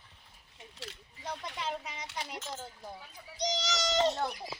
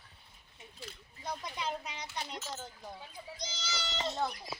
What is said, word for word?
લો પચાસ રૂપિયાનો તમે કરો જ લો લો